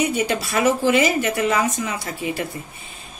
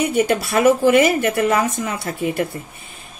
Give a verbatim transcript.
যেটা ভালো করে যাতে লাঞ্চ না থাকে এটাতে।